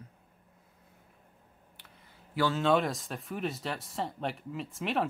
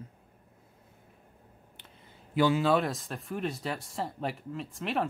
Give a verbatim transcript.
you'll notice the food is set, like it's made on